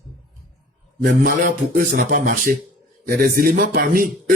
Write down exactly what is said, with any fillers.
Mais malheur pour eux, ça n'a pas marché. Il y a des éléments parmi eux